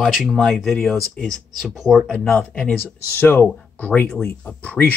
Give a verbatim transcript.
Watching my videos is support enough and is so greatly appreciated.